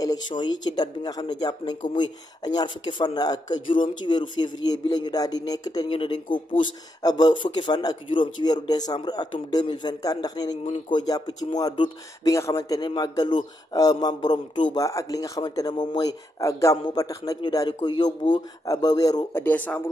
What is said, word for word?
élection yi ci date bi nga xam ne jàpp nañ ko muy ñaar fukki fan ak juróom ci weeru février bi la ñu daal di nekk te ñu ne dañ koo pousse ba fukki fan ak juróom ci weeru décembre atum deux mille vingt-quatre ndax nee nañ mënuñ koo jàpp ci mois d'août bi nga xamante ne màggalu maam borom Touba ak li nga xamante ne moom mooy gàmmu ba tax nag ñu daal di koy yóbbu ba weeru décembre